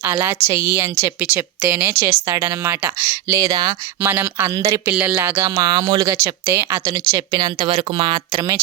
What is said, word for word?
అలా చెయ్యి అని చెప్పి చెప్తేనే చేస్తాడనమాట. లేదా మనం అందరి పిల్లల్లాగా మామూలుగా చెప్తే అతను చెప్పినంత వరకు మాత్రమే